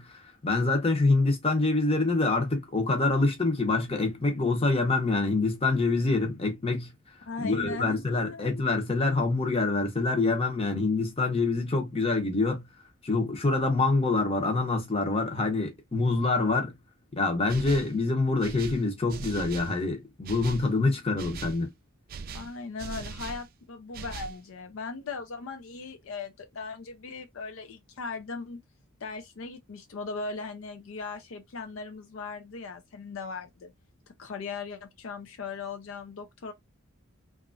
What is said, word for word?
Ben zaten şu Hindistan cevizlerine de artık o kadar alıştım ki başka ekmek olsa yemem yani. Hindistan cevizi yerim. Ekmek böyle Aynen. verseler, et verseler, hamburger verseler yemem yani. Hindistan cevizi çok güzel gidiyor. Şu, şurada mangolar var, ananaslar var, hani muzlar var. Ya bence bizim burada keyfimiz çok güzel ya. Hadi bunun tadını çıkaralım seninle. Aynen öyle. Hayat bu, bu bence. Ben de o zaman iyi e, d- daha önce bir böyle ilk yardım dersine gitmiştim. O da böyle hani güya şey planlarımız vardı ya, senin de vardı. Ta- Kariyer yapacağım, şöyle olacağım, doktor